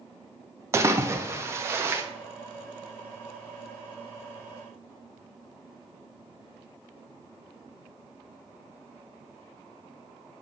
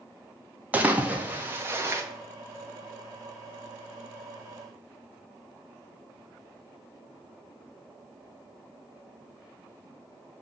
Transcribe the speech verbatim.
(no speech)